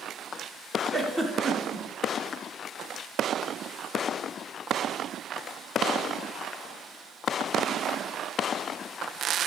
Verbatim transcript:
(no speech)